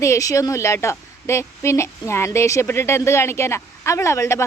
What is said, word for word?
ദേഷ്യമൊന്നുമില്ല കേട്ടോ. ദേ പിന്നെ ഞാൻ ദേഷ്യപ്പെട്ടിട്ട് എന്ത് കാണിക്കാനാ? അവൾ അവളുടെ